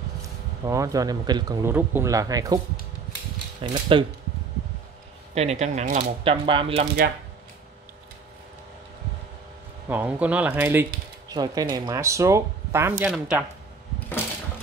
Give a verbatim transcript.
Đó, cho nên một cái cần lúa rút full là hai khúc hai mét tư. Cây này cân nặng là một trăm ba mươi lăm gam. Ngọn của nó là hai ly. Rồi cây này mã số tám giá năm trăm.